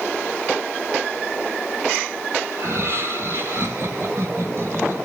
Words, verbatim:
(no speech)